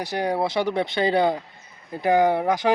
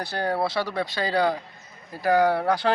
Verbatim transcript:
দেশে অসাধু ব্যবসায়ীরা এটা রাসায়নিক